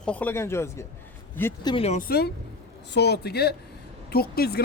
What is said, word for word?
xohlagan joyingizga yetti million so'm, soatiga to'qqiz yuz